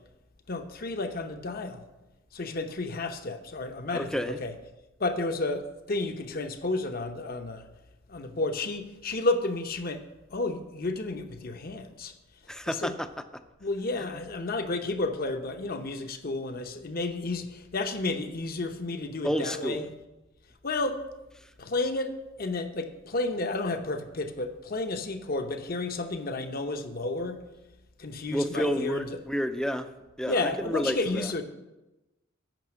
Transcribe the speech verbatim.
No, three like on the dial. So she meant three half steps, or I might have okay. okay. But there was a thing you could transpose it on the, on the on the board. She she looked at me. She went, "Oh, you're doing it with your hands." I said, "Well, yeah. I'm not a great keyboard player, but you know, music school." And I said, it made it easy. It actually made it easier for me to do it Old that school. way. Well, playing it and then like playing that. I don't have perfect pitch, but playing a C chord, but hearing something that I know is lower, confused. Will feel weird. Weird, yeah, yeah. Yeah, I can relate to that.